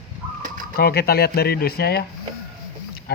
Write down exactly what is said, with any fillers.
Kalau kita lihat dari dusnya ya,